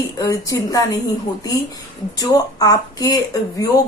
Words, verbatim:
चिंता नहीं होती। जो आपके वियोग